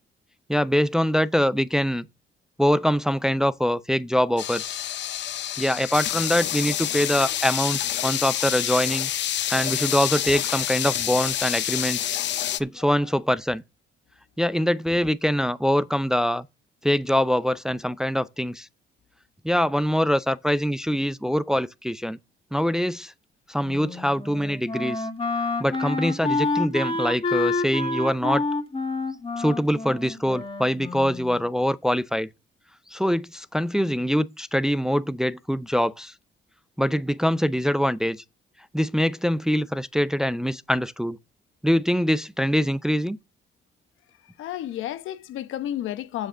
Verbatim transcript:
Yeah, based on that, uh, we can overcome some kind of uh, fake job offers. Yeah, apart from that, we need to pay the amount once after uh, joining, and we should also take some kind of bonds and agreements with so and so person. Yeah, in that way, we can uh, overcome the fake job offers and some kind of things. Yeah, one more uh, surprising issue is overqualification. Nowadays, some youths have too many degrees, but companies are rejecting them, like uh, saying you are not suitable for this role. Why? Because you are overqualified. So it's confusing. Youth study more to get good jobs, but it becomes a disadvantage. This makes them feel frustrated and misunderstood. Do you think this trend is increasing? Uh, yes, it's becoming very common.